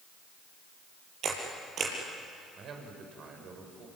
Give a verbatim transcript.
I haven't looked at time, but we're full.